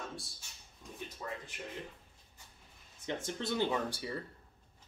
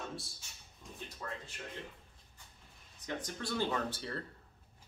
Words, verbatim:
Arms. Move it to where I can show you. It's got zippers on the arms here.